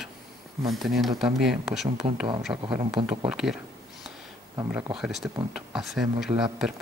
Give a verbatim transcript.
manteniendo también pues un punto, vamos a coger un punto cualquiera, vamos a coger este punto, hacemos la perpendicular